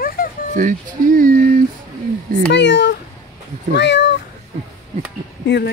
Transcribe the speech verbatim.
Say cheese. Smile. Smile. You like